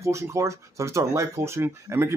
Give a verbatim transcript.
potion course, so I can start life potion and making